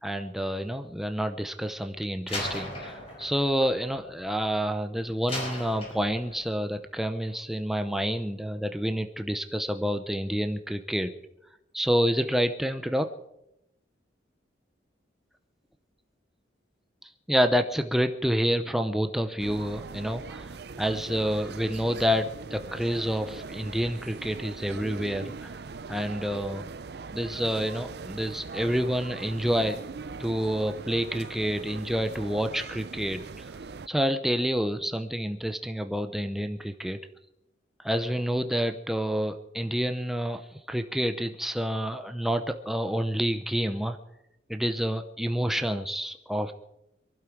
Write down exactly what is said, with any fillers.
and uh, you know we are not discuss something interesting. So you know uh, there's one uh, points uh, that comes in my mind uh, that we need to discuss about the Indian cricket. So is it right time to talk? Yeah, that's a great to hear from both of you. You know, as uh, we know that the craze of Indian cricket is everywhere, and uh, this uh, you know this everyone enjoy to uh, play cricket, enjoy to watch cricket. So I'll tell you something interesting about the Indian cricket. As we know that uh, Indian uh, cricket, it's uh, not uh, only game, uh, it is uh, emotions of